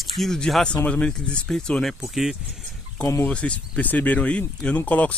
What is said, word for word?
quilos de ração mais ou menos que desperdiçou, né? Porque, como vocês perceberam aí, eu não coloco